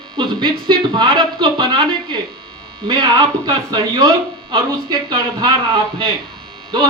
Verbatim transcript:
उस विकसित भारत को बनाने के में आपका सहयोग और उसके कर्णधार आप हैं।